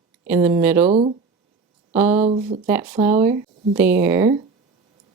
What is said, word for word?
in the middle of that flower there.